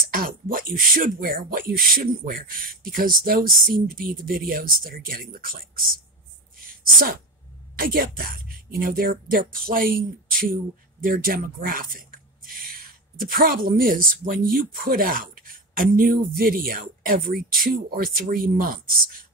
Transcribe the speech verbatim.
sets out what you should wear, what you shouldn't wear, because those seem to be the videos that are getting the clicks. So I get that. You know, they're, they're playing to their demographic. The problem is when you put out a new video every two or three months